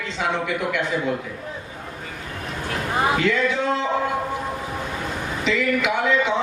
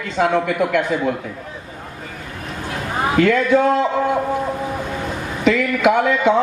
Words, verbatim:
किसानों के तो कैसे बोलते हैं। ये जो तीन काले